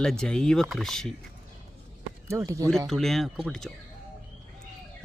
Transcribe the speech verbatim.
നല്ല ജൈവ കൃഷി. ഒരു തുള്ളിയൊക്കെ പൊട്ടിച്ചോ.